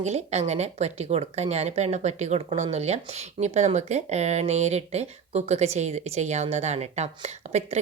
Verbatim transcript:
എങ്കിൽ അങ്ങനെ പറ്റി കൊടുക്കാം. ഞാനിപ്പോൾ എണ്ണ പറ്റി കൊടുക്കണമൊന്നുമില്ല. ഇനിയിപ്പോൾ നമുക്ക് നേരിട്ട് കുക്കൊക്കെ ചെയ്ത് ചെയ്യാവുന്നതാണ് കേട്ടോ. അപ്പോൾ ഇത്ര